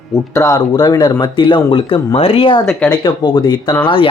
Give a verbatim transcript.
உற்றார் உறவினர் மத்தியில் உங்களுக்கு மரியாதை கிடைக்க போகுது. இத்தனை நாள்